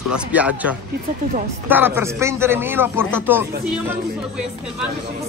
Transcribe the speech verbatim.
sulla spiaggia. Pizza toast. Tara per spendere meno ha portato... Sì, io mangio solo queste.